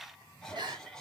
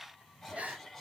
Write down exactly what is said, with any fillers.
(no speech)